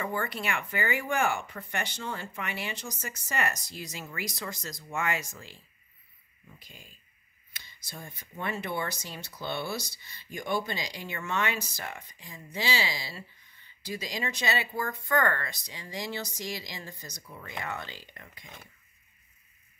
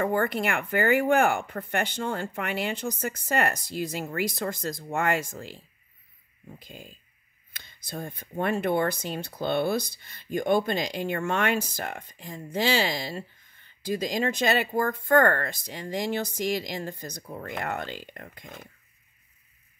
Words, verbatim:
are working out very well, professional and financial success, using resources wisely. Okay. So if one door seems closed, you open it in your mind stuff, and then do the energetic work first, and then you'll see it in the physical reality. Okay.